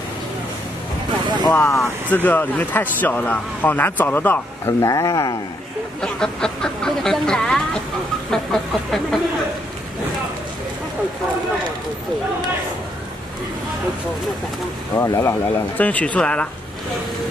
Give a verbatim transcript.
哇，这个里面太小了，好难找得到，很难。这个真难。哦，来了来了，终于取出来了。